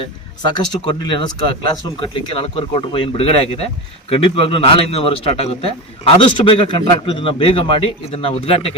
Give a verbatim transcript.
ಸಾಕಷ್ಟು ಕಾರ್ನಿಲಿಯಸ್ class room ಕಟ್ಟಲಿಕ್ಕೆ ನಾಲ್ಕೂವರೆ ಕೋಟಿ ರೂಪಾಯಿ ಏನು ಬಿಡುಗಡೆ ಆಗಿದೆ. ಖಂಡಿತವಾಗ್ಲೂ ನಾಳೆಯಿಂದ ವರ್ಕ್ ಸ್ಟಾರ್ಟ್ ಆಗುತ್ತೆ. ಆದಷ್ಟು ಬೇಗ ಕಾಂಟ್ರಾಕ್ಟ್ ಇದನ್ನ ಬೇಗ ಮಾಡಿ ಇದನ್ನ ಉದ್ಘಾಟನೆ